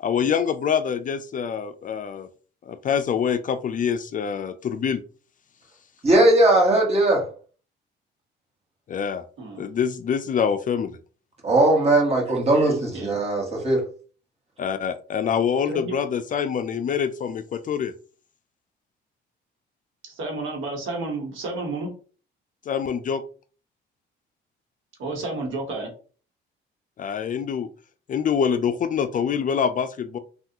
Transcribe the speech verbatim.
Our younger brother just uh, uh, passed away a couple of years, uh, Turbil. Yeah, yeah, I heard, yeah. Yeah, mm. this this is our family. Oh man, my condolences, yeah, Safir. Uh, and our older brother Simon, he made it from Equatoria. Simon, Simon, Simon Munu? Simon Jok. Oh, Simon Joka, eh? Uh, Indu, Indu wale do khudna tawil bela basketball.